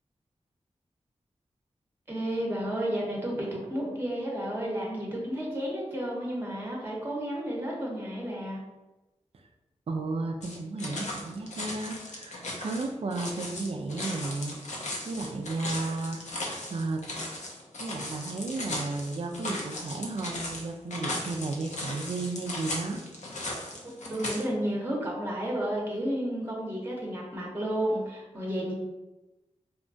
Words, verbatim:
Ê bà ơi, dạo này tôi bị tụt mood ghê á bà ơi, làm gì tôi cũng thấy chán hết trơn á, nhưng mà phải cố gắng để lết qua ngày bà. Ừ, tôi cũng hay để cảm giác đó đó. Có lúc uh, tôi cũng vậy mà. Với lại uh, uh, với lại bà thấy là do cái gì cụ thể không, do công việc hay là do phạm vi hay gì đó. Tôi nghĩ là nhiều thứ cộng lại á bà ơi, kiểu như công việc á thì ngập mặt luôn, rồi về